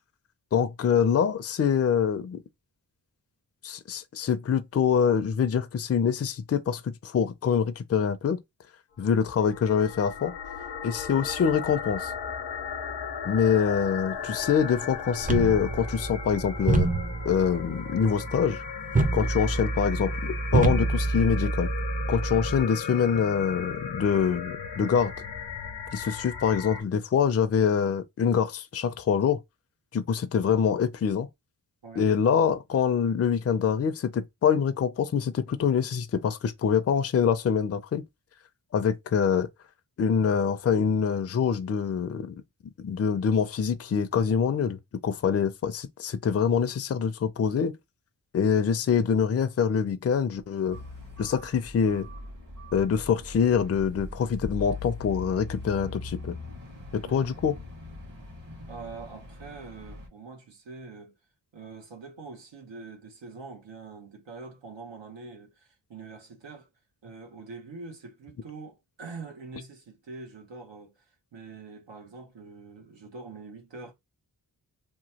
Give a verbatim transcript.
Donc euh, là, c'est euh, c'est c'est plutôt, euh, je vais dire que c'est une nécessité parce qu'il faut quand même récupérer un peu, vu le travail que j'avais fait à fond. Et c'est aussi une récompense. Mais euh, tu sais, des fois, quand c'est, euh, quand tu sens, par exemple, euh, euh, niveau stage, quand tu enchaînes, par exemple, parlant de tout ce qui est médical, quand tu enchaînes des semaines euh, de, de garde qui se suivent, par exemple, des fois, j'avais euh, une garde chaque trois jours. Du coup, c'était vraiment épuisant. Ouais. Et là, quand le week-end arrive, c'était pas une récompense, mais c'était plutôt une nécessité parce que je pouvais pas enchaîner la semaine d'après avec euh, une, euh, enfin, une jauge de, de, de mon physique qui est quasiment nulle. Du coup, fallait, fa- c'est- c'était vraiment nécessaire de se reposer et j'essayais de ne rien faire le week-end. Je, je sacrifiais euh, de sortir, de, de profiter de mon temps pour récupérer un tout petit peu. Et toi, du coup? Euh, après, euh, pour moi, tu sais, euh, euh, ça dépend aussi des, des saisons ou bien des périodes pendant mon année euh, universitaire. Euh, au début, c'est plutôt une nécessité. Je dors, euh, mais par exemple, euh, je dors mes huit heures